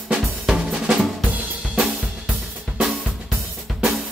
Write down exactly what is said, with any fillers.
(no speech)